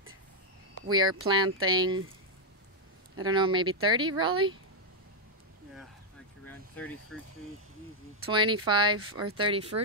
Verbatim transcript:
we are planting, I don't know, maybe thirty, Raleigh? Yeah, like around thirty fruit trees, easy. twenty-five or thirty fruit